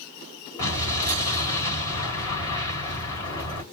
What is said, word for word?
(no speech)